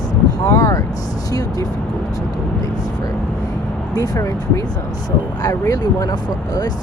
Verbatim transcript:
hard, still difficult to do this for different reasons. So I really want for us